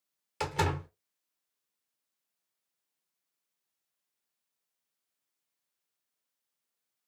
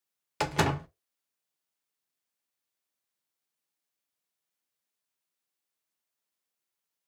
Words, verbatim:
(no speech)